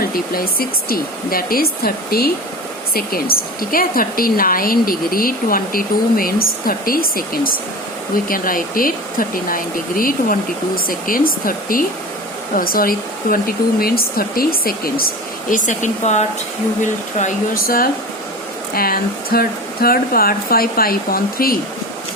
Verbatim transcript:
Multiply sixty that is thirty seconds. ठीक है, thirty nine degree twenty two means thirty seconds. We can write it thirty-nine degree twenty-two seconds thirty uh, sorry twenty-two means thirty seconds. A second part you will try yourself, and third third part five pi upon three.